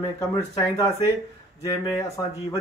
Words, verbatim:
में कमेंट्स चाहींदासीं जंहिंमें असांजी